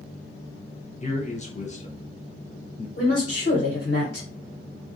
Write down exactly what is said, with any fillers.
Here is wisdom. We must surely have met.